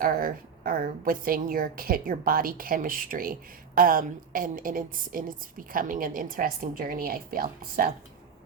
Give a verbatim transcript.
are are within your your body chemistry, um, and and it's and it's becoming an interesting journey, I feel. So